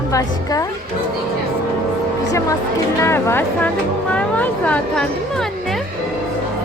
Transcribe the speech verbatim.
Başka? Pijama maskeliler var. Sende bunlar var zaten değil mi anne?